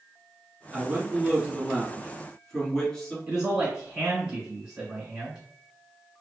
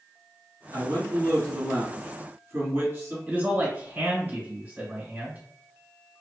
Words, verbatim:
I went below to the lounge, from which some It is all I can give you, said my aunt.